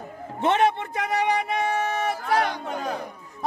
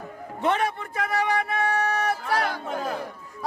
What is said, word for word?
घोडापूरच्या नावानं